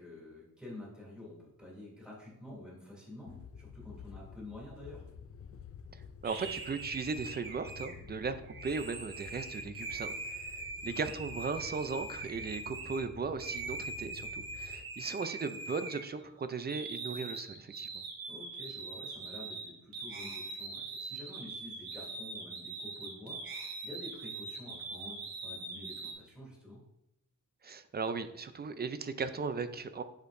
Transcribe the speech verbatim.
Euh, quel matériau on peut pailler gratuitement ou même facilement, surtout quand on a un peu de moyens d'ailleurs. Alors en fait, tu peux utiliser des feuilles mortes, hein, de l'herbe coupée ou même des restes de légumes sains. Les cartons bruns sans encre et les copeaux de bois aussi non traités surtout. Ils sont aussi de bonnes options pour protéger et nourrir le sol, effectivement. Ok, je vois, ouais, ça m'a l'air d'être des plutôt bonnes options. Ouais. Et si jamais on utilise des cartons ou même des copeaux de bois, il y a des précautions à prendre pour pas abîmer les plantations justement. Alors oui, surtout évite les cartons avec